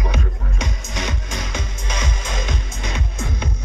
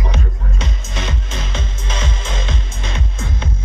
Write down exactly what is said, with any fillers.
(no speech)